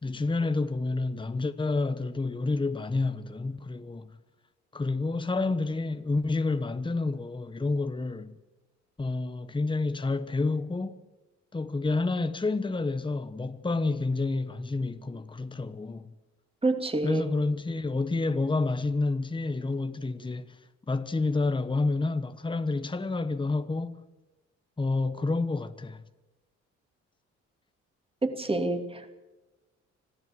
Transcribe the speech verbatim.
내 주변에도 보면은 남자들도 요리를 많이 하거든. 그리고 그리고 사람들이 음식을 만드는 거 이런 거를 어, 굉장히 잘 배우고 또 그게 하나의 트렌드가 돼서 먹방이 굉장히 관심이 있고 막 그렇더라고. 그래서 그렇지. 그런지 어디에 뭐가 맛있는지 이런 것들이 이제 맛집이다라고 하면은 막 사람들이 찾아가기도 하고 어, 그런 것 같아. 그치.